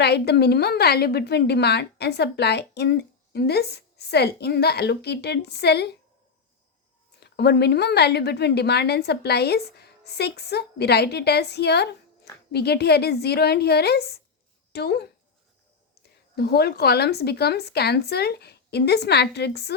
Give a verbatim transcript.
write the minimum value between demand and supply in, in this cell, in the allocated cell. Our minimum value between demand and supply is six. We write it as here. We get here is zero and here is two. The whole columns becomes cancelled. In this matrix,